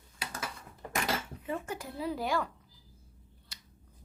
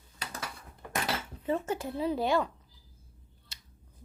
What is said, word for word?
이렇게 됐는데요.